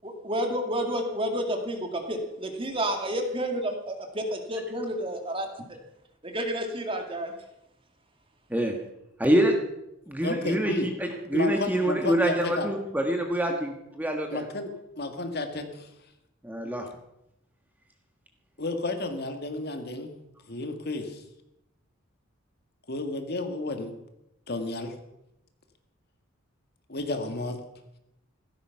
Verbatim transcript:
where do where do where do the people capit the key are a period of a pet that you period rat the gagana chira eh ayer green green key when when I can do but in a we are we are looking my contact uh law we're quite on that then and then to increase we were there when Tonyal we got a more